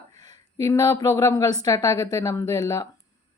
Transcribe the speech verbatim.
ಇನ್ನು ಪ್ರೋಗ್ರಾಮ್ಗಳು ಸ್ಟಾರ್ಟ್ ಆಗುತ್ತೆ ನಮ್ಮದು ಎಲ್ಲ.